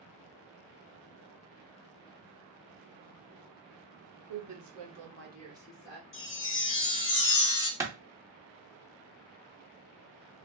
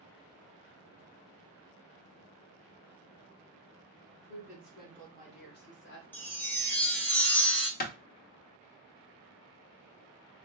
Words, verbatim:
We've been swindled, my dears, he said.